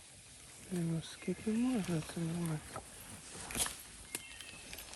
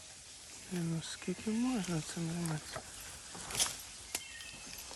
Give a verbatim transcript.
Ну скільки можна цим займатися?